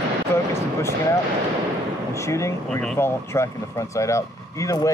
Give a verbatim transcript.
focused and pushing it out and shooting, or mm-hmm. you're following, tracking the front side out. Either way.